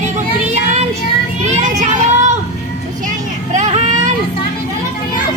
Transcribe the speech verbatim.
Trial, trial,